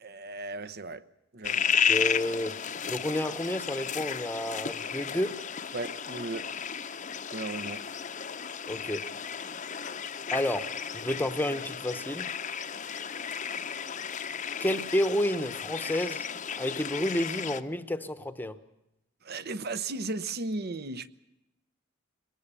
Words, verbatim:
Euh, ouais, c'est vrai. Et... Donc on est à combien sur les points? On est à deux deux. Ouais, deux deux. Ok. Alors, je vais t'en faire une petite facile. Quelle héroïne française a été brûlée vive en mille quatre cent trente et un? Elle est facile celle-ci.